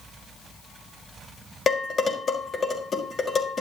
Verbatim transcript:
(no speech)